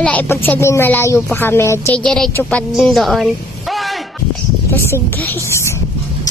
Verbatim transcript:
Wala, ipag sabihin malayo pa kami. Diretso pa din doon. Kasi guys,